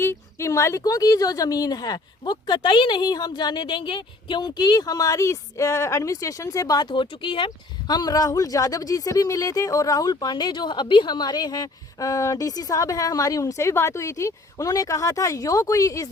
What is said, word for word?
कि मालिकों की जो ज़मीन है वो कतई नहीं हम जाने देंगे, क्योंकि हमारी एडमिनिस्ट्रेशन से बात हो चुकी है। हम राहुल यादव जी से भी मिले थे और राहुल पांडे जो अभी हमारे हैं डीसी साहब हैं, हमारी उनसे भी बात हुई थी। उन्होंने कहा था यो कोई इस